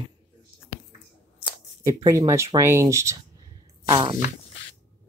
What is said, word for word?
it pretty much ranged um,